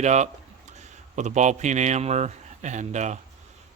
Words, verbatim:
up with a ball peen hammer and uh,